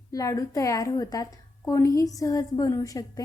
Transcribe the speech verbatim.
लाडू तयार होतात. कोणीही सहज बनवू शकते.